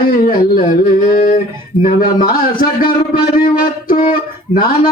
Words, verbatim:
ಅಲ್ಲವೇ ನವಮಾಸ ಗರ್ಭದಿ ಹೊತ್ತು ನಾನ